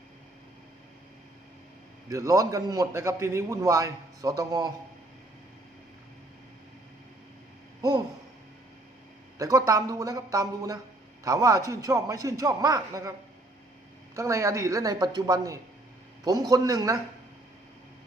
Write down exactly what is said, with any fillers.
เดือดร้อนกันหมดนะครับทีนี้วุ่นวายสตง.โอ้แต่ก็ตามดูนะครับตามดูนะถามว่าชื่นชอบไหมชื่นชอบมากนะครับทั้งในอดีตและในปัจจุบันนี่ผมคนหนึ่งนะ